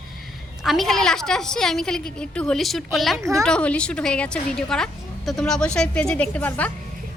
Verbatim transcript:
আমি খালি লাস্টে আসছি, আমি খালি একটু হোলি শ্যুট করলাম, দুটো হোলি শ্যুট হয়ে গেছে ভিডিও করা, তো তোমরা অবশ্যই পেজে দেখতে পারবা।